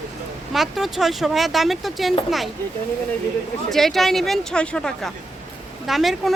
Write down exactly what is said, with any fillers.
মাত্র ছয়শো ভাইয়া, দামের তো চেঞ্জ নাই, যেটাই নেবেন ছয়শো টাকা, দামের কোনো